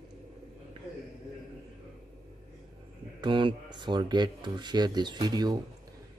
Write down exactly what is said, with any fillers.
Don't forget to share this video